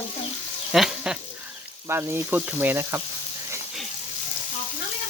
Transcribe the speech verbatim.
บ้านนี้พูดเขมรนะครับ